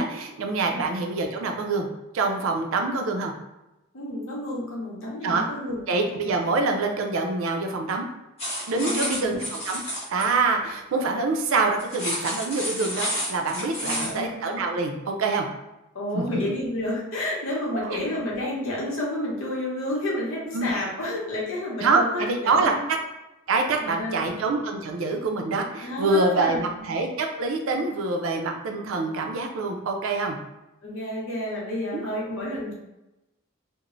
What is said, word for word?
Trong nhà bạn hiện giờ chỗ nào có gương? Trong phòng tắm có gương hông? Ừm, có gương, trong phòng tắm thì cũng Đó, có gương. vậy bây giờ mỗi lần lên cơn giận nhào vô phòng tắm, đứng trước cái gương trong phòng tắm, á, muốn phản ứng sao đó cái việc phản ứng vô cái gương đó là bạn biết là thực tế cỡ nào liền, ô kê hông? Ồ, vậy thì được. Nếu mà mình nghĩ là mình đang giận xong cái mình chui vô gương cái mình thấy nó Ừm. xàm quá là chắc là mình Đó, hông có vậy thì đó là cái cách cái cách bạn chạy trốn cơn giận dữ của mình đó, vừa về À! mặt thể chất, lý tính, vừa về mặt tinh thần, cảm giác luôn, ô kê hông? Ô kê, ô kê, là bây giờ Ừm. thôi mỗi lần